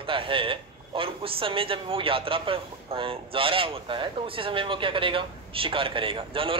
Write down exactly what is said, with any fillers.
है और उस समय जब वो यात्रा पर जा रहा होता है तो उसी समय वो क्या करेगा, शिकार करेगा, जानवर